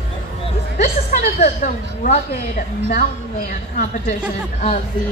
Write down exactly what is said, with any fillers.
This is kind of the, the rugged mountain man competition of the